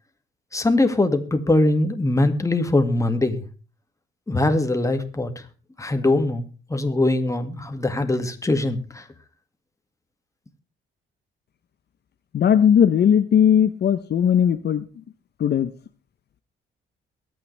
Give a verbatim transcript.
Sunday for the preparing mentally for Monday. Where is the life part? I don't know what's going on, how to handle the situation. That's the reality for so many people today.